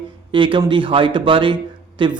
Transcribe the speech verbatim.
ਏਕਮ ਦੀ height ਬਾਰੇ ਤੇ